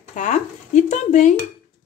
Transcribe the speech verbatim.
tá? E também